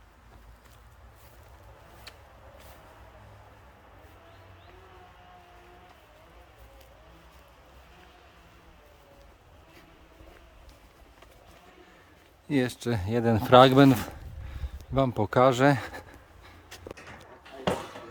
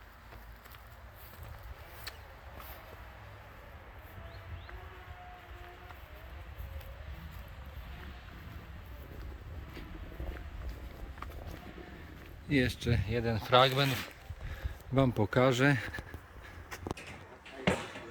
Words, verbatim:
Jeszcze jeden fragment Wam pokażę.